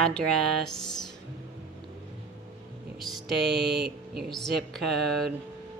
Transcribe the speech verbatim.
address, your state, your zip code.